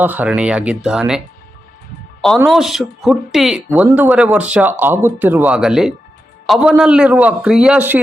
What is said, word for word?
ಉದಾಹರಣೆಯಾಗಿದ್ದಾನೆ. ಅನೋಷ್ ಹುಟ್ಟಿ ಒಂದೂವರೆ ವರ್ಷ ಆಗುತ್ತಿರುವಾಗಲೇ ಅವನಲ್ಲಿರುವ ಕ್ರಿಯಾಶೀಲ